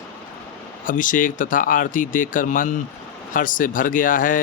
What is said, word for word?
अभिषेक तथा आरती देखकर मन हर्ष से भर गया है।